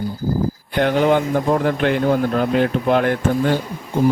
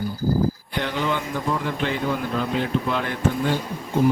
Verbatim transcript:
ഞങ്ങൾ വന്നപ്പോൾ അവിടെ ട്രെയിൻ വന്നിട്ടുണ്ട് മേട്ടുപ്പാളയത്തുനിന്ന്